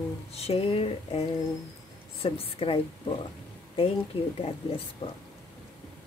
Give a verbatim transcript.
share, and subscribe po. Thank you. God bless po.